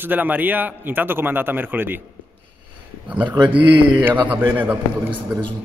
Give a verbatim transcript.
Della Maria, intanto com'è andata mercoledì? Mercoledì è andata bene dal punto di vista dei risultati.